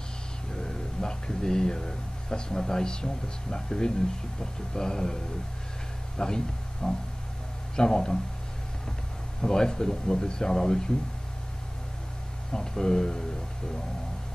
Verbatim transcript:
euh, Marc V euh, fasse son apparition, parce que Marc V ne supporte pas euh, Paris. Hein. J'invente. Hein. Bref, donc on va peut-être faire un barbecue entre, entre, entre